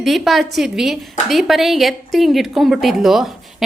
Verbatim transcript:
ದೀಪ ಹಚ್ಚಿದ್ವಿ. ದೀಪನೇ ಎತ್ತಿ ಹಿಂಗೆ ಇಟ್ಕೊಂಡ್ಬಿಟ್ಟಿದ್ಲು.